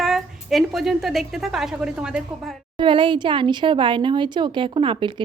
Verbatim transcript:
And পর্যন্ত দেখতে থাকো, আশা করি তোমাদের খুব ভালো। বেলায় এই যে আনিশার বায়না হয়েছে, ওকে এখন আপেল